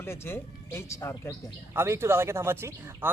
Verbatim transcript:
কলেজে HR captain. আমি একটু দাদাকে থামাচ্ছি।